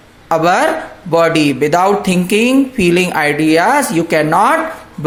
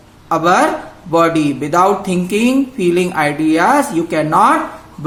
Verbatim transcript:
our body. Without thinking, feeling ideas, you cannot